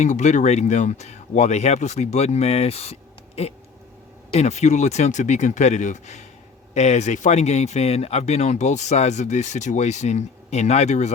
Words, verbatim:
obliterating them while they haplessly button mash in a futile attempt to be competitive. As a fighting game fan, I've been on both sides of this situation, and neither is